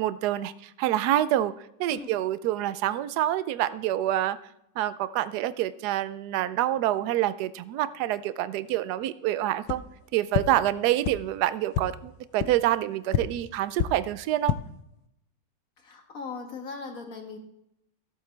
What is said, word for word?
một giờ này, hay là hai giờ. Thế thì, kiểu, thường là sáng hôm sau ấy thì bạn, kiểu, ờ, ờ, có cảm thấy là, kiểu, chà là đau đầu hay là, kiểu, chóng mặt hay là, kiểu, cảm thấy, kiểu, nó bị uể oải không? Thì với cả gần đây ấy thì b bạn, kiểu, có cái thời gian để mình có thể đi khám sức khỏe thường xuyên không? Ờ, thật ra là đợt này mình